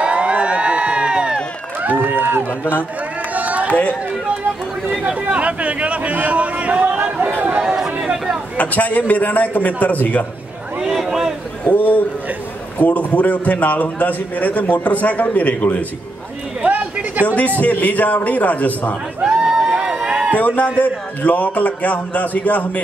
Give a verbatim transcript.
बूहे अगों लंघना ते अच्छा ये मेरा ना एक मित्र सीगा वो कोटकपूरे उत्थे नाल हुंदा सी मेरे ते मोटरसाइकिल मेरे कोले सी ते उहदी सहेली जावड़ी राजस्थान ते उन्हां दे लॉक लग्या हुंदा सीगा हमेशा